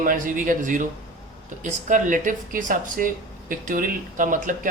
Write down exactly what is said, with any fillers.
Minus we B का तो zero. तो इसका रिलेटिव के हिसाब से पिक्टोरियल का मतलब क्या